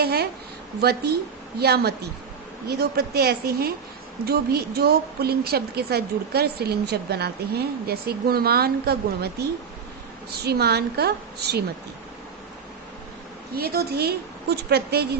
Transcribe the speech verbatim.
है वती या मती, ये दो प्रत्यय ऐसे हैं जो भी जो पुल्लिंग शब्द के साथ जुड़कर स्त्रीलिंग शब्द बनाते हैं, जैसे गुणवान का गुणवती, श्रीमान का श्रीमती। ये तो थे कुछ प्रत्यय